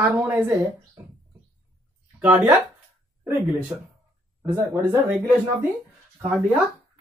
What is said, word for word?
are known as a cardiac regulation. What is that? What is the regulation of the cardiac